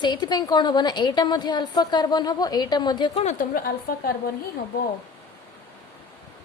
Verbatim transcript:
से कौन हम ना एटा मध्य अल्फा कार्बन हम एटा मध्य कौन तुम अल्फा कार्बन ही हम।